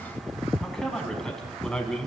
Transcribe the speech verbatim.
How can I repent when I really